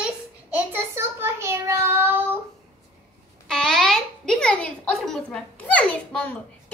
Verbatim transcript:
It's a superhero. En dit is Ultra Motor. Dit is SpongeBob.